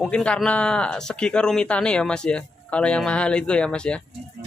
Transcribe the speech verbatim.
Mungkin karena segi kerumitannya ya Mas ya. Kalau yeah. yang mahal itu ya Mas ya.